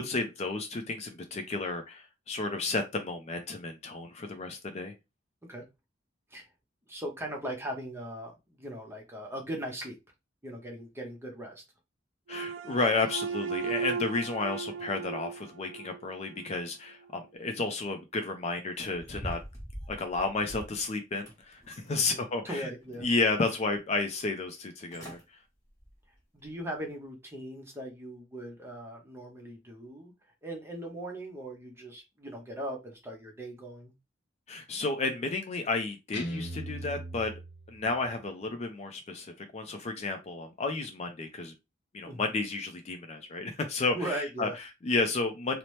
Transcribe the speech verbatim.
would say those two things in particular sort of set the momentum and tone for the rest of the day. Okay. So kind of like having a, you know, like a, a good night's sleep, you know, getting getting good rest. Right, absolutely. A- And the reason why I also pair that off with waking up early because um, it's also a good reminder to to not like allow myself to sleep in. So Correct. Yeah. yeah, that's why I say those two together. Do you have any routines that you would uh, normally do in in the morning, or you just you know get up and start your day going? So admittingly, I did used to do that, but now I have a little bit more specific one. So for example, um, I'll use Monday because you know Mhm. Monday's usually demonized, right? so Right. uh, Yeah. yeah, so Monday.